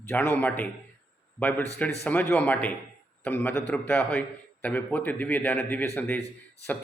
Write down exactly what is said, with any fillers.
જાણવા માટે, Bible study સમજવા માટે તમને મદદરૂપ થયા હોય, તમે પોતે દિવ્ય અને દિવ્ય સંદેશ